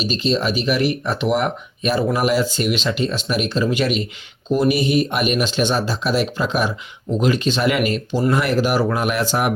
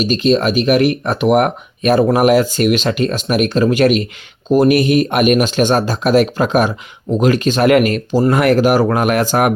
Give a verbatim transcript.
वैद्यकीय अधिकारी अथवा या रुग्णालयात सेवेसाठी असणारे कर्मचारी कोणीही आले नसल्याचा धक्कादायक प्रकार उघडकीस आल्याने पुन्हा एकदा रुग्णालयाचा